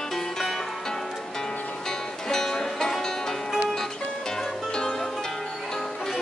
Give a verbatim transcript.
(no speech)